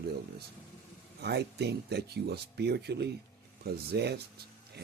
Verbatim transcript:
illness. I think that you are spiritually possessed